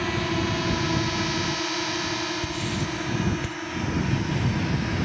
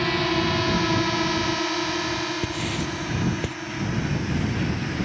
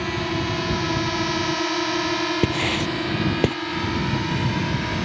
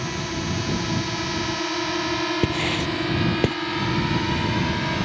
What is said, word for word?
(no speech)